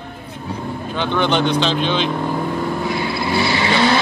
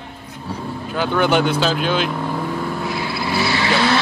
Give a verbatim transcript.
Try out the red light this time, Joey. Go.